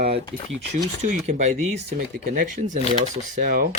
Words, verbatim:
Uh, if you choose to, you can buy these to make the connections, and they also sell